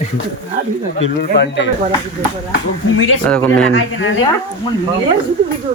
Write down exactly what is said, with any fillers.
দেখো মেন